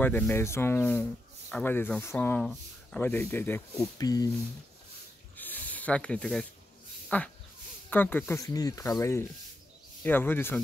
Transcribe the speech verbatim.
Avoir des maisons, avoir des enfants, avoir des, des, des copines, ça qui l'intéresse. Ah, quand quelqu'un finit de travailler et avant de s'en